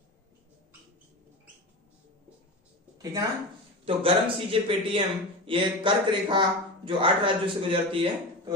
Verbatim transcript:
ठीक है ना। तो गर्म सीजे पेटीएम ये कर्क रेखा जो आठ राज्यों से गुजरती है